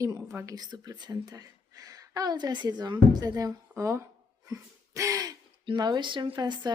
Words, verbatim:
im uwagi w stu procentach. A one teraz jedzą. Zjadają, o, mały szympan